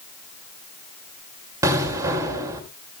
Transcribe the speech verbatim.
(no speech)